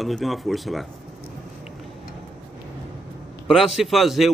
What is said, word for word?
Tem uma força lá. Para se fazer